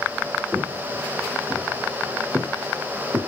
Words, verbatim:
(no speech)